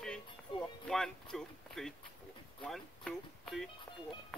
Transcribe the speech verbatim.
three, four. One, two, three, four. One, two, three, four.